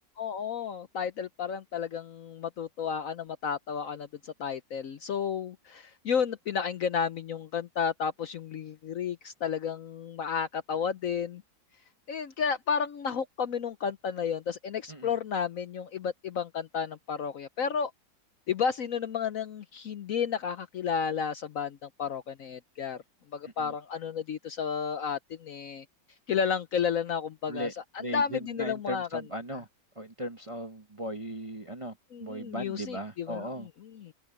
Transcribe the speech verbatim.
Oo, title pa lang talagang matutuwa ka na, matatawa ka na dun sa title. So, yun pinakinggan namin yung kanta tapos yung lyrics talagang makakatawa din. Ayun kaya parang na-hook kami nung kanta na yun ta's Mm. in-explore namin yung iba't ibang kanta ng parokya. Pero 'di ba sino naman ang hindi nakakakilala sa bandang Parokya ni Edgar. Kumbaga Mm. parang ano na dito sa atin, eh, kilalang-kilala na kumbaga Le sa ang dami legend din na in nilang terms mga of ano, kanta. o in terms of boy ano, boy Mm, band 'di music ba? 'di ba? Oo. Mm.